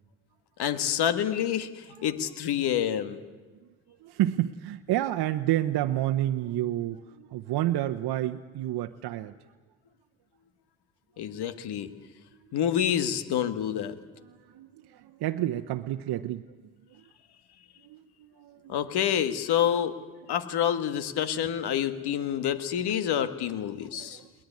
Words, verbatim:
And suddenly it's three a m. Yeah, and then the morning you wonder why you were tired. Exactly. Movies don't do that. Agree, I completely agree. Okay, so after all the discussion, are you team web series or team movies?